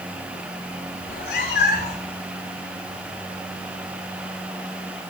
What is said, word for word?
(no speech)